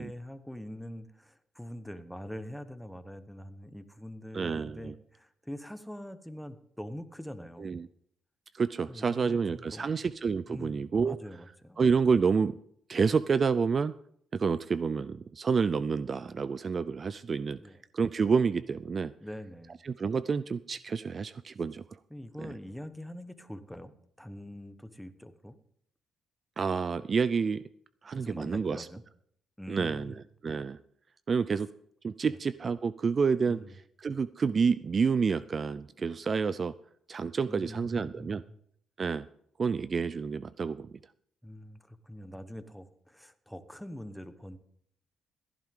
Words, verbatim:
하고 있는 부분들, 말을 해야 되나 말아야 되나 하는 이 네. 부분들인데 되게 사소하지만 너무 크잖아요. 음. 그렇죠. 네. 사소하지만 그쵸. 약간 너무 상식적인 음 부분이고 맞아요, 어 맞아요. 이런 걸 너무 계속 깨다 보면 약간 어떻게 보면 '선을 넘는다.'라고 생각을 할 수도 있는 네. 그런 규범이기 때문에 네네. 사실 그런 것들은 좀 지켜 줘야죠 기본적으로. 근데 네. 이걸 이야기하는 게 좋을까요? 단도직입적으로? 아 이야기하는 게 계속 맞는 것 같습니다. 만날거라면? 네네 음. 네. 왜냐면 계속 좀 네. 찝찝하고 그거에 대한 음. 그 그 그 미 미움이 약간 계속 쌓여서 장점까지 상쇄한다면 음. 예 그건 얘기해 주는 게 맞다고 봅니다. 음 그렇군요. 나중에 더 더 큰 문제로 번